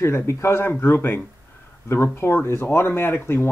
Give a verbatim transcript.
that because I'm grouping, the report is automatically one